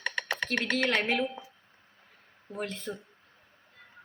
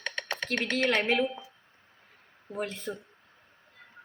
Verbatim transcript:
กีบีดีอะไรไม่รู้บริสุทธิ์